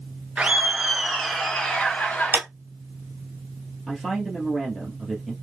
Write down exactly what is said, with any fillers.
I find a memorandum of it in